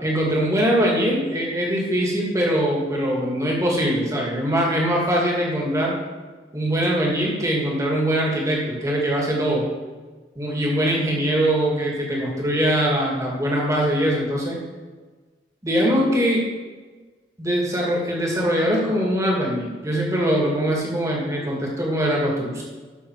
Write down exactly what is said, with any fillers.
Encontré un buen albañil, es, es difícil, pero, pero no imposible, ¿sabes? Es más, es más fácil encontrar un buen albañil que encontrar un buen arquitecto, que es el que va a hacer todo. Un- y un buen ingeniero que, que te construya la- las buenas bases y eso. Entonces, digamos que desarro- el desarrollador es como un albañil. Yo siempre lo, lo pongo así como en, en el contexto como de la construcción.